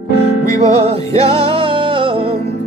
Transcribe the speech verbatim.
We were young,